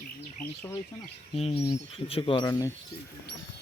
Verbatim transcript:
ধ্বংস হয়েছে না, হুম কিছু করার নেই।